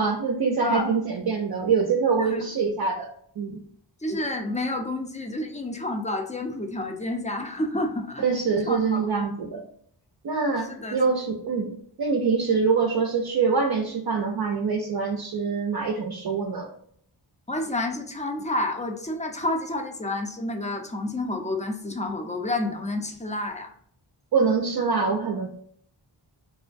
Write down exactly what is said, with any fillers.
啊，那听起来还挺简便的，有机会我会去试一下的。嗯，就是没有工具，就是硬创造，艰苦条件下确实，确实是这创造。样子的。那是的，是的。你有什嗯？那你平时如果说是去外面吃饭的话，你会喜欢吃哪一种食物呢？我喜欢吃川菜，我真的超级超级喜欢吃那个重庆火锅跟四川火锅，我不知道你能不能吃辣呀？我能吃辣，我可能。